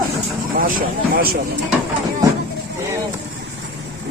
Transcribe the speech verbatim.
माशाअल्लाह माशाअल्लाह।